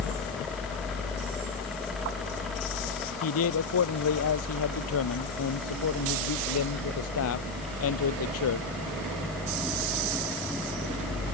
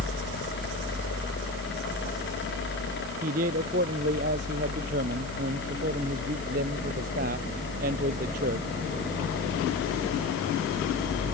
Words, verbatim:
He did accordingly as he had determined, whence, according to Greek limbs with a staff, entered the church.